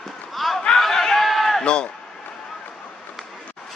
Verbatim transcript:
No.